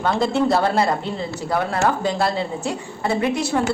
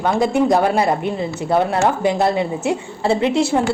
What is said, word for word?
வங்கத்தின் கவர்னர் அப்படின்னு இருந்துச்சு, கவர்னர் ஆஃப் பெங்கால்னு இருந்துச்சு. அந்த பிரிட்டிஷ் வந்து